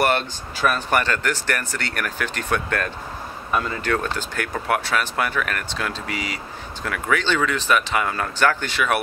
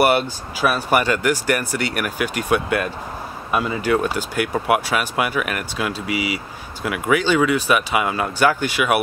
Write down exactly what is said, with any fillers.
Slugs transplant at this density in a fifty foot bed. I'm going to do it with this paper pot transplanter, and it's going to be, it's going to greatly reduce that time. I'm not exactly sure how long